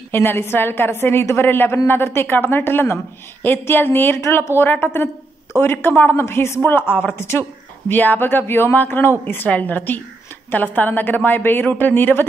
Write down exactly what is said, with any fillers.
എന്നാൽ ഇസ്രായേൽ കരസേന ഇതുവരെ ലെബനൻ അതിർത്തി കടന്നിട്ടില്ലെന്നും എത്തിയാൽ നേരിട്ടുള്ള പോരാട്ടത്തിന് ഒരുക്കമാണെന്നും ഹിസ്ബുള്ള ആവർത്തിച്ചു. വ്യാപക വ്യോമാക്രമണവും ഇസ്രായേൽ നടത്തി. തലസ്ഥാന നഗരമായ ബെയ്റൂട്ടിൽ നിരവധി